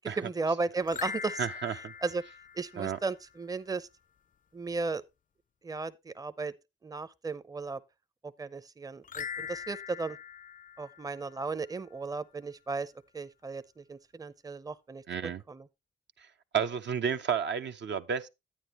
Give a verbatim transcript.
geben die Arbeit jemand anders. Also, ich muss Ja. dann zumindest mir, ja, die Arbeit nach dem Urlaub organisieren. Und und das hilft ja dann auch meiner Laune im Urlaub, wenn ich weiß: „Okay, ich falle jetzt nicht ins finanzielle Loch, wenn ich Mhm. zurückkomme.“ Also, ist in dem Fall eigentlich sogar best